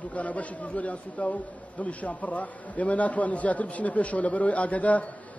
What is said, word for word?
دوکانە بەشێکی زۆریان سوتاوە دڵیشیان پڕە ئێمە ناتوانین زیاتر بچینە پێشەوە لەبەرەوەی ئاگادار